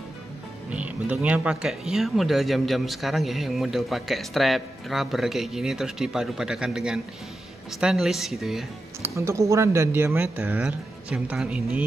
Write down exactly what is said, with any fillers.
Nih bentuknya pakai ya model jam-jam sekarang ya, yang model pakai strap rubber kayak gini terus dipadu-padakan dengan stainless gitu ya. Untuk ukuran dan diameter jam tangan ini